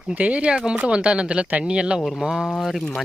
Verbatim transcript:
இந்த ஏரியாவுக்கு மட்டும் வந்தால் அதில் தண்ணியெல்லாம் ஒரு மாதிரி